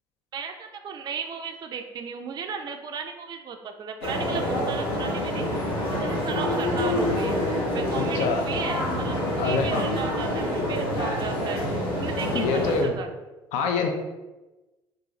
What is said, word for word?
मैं तो देखो नई मूवीज तो देखती नहीं हूँ। मुझे ना नई पुरानी मूवीज बहुत पसंद है। पुरानी मतलब बहुत ज्यादा पुरानी भी नहीं, जैसे सनम सरदार हो गई, वे कॉमेडी अच्छा। मूवी है, मतलब हंसी अरे भी हाँ, मजा आ जाता है, मूड भी अच्छा हो जाता है। तुमने देखी है ये वो तो, सरदार? हाँ ये